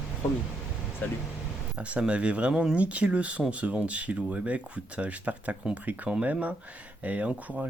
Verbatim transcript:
Promis. Salut. Ah, ça m'avait vraiment niqué le son, ce vent de Chilou. Eh ben écoute, j'espère que t'as compris quand même. Et encourage.